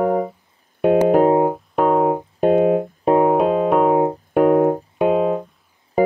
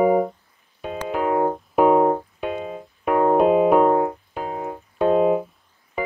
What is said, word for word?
(no speech)